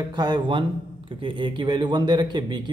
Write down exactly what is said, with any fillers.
रखा है वन, क्योंकि ए की वैल्यू वन दे रखी है, बी की